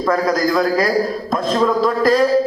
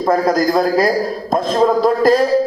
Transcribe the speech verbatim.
చెప్పారు కదా ఇదివరకే, పశువుల తొట్టే